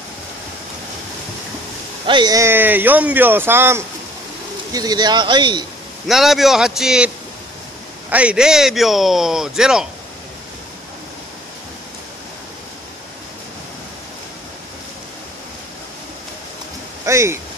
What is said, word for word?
はい、えー、よんびょうさん、気づけて、はい、ななびょうはち、はい、れいびょうゼロ、はい。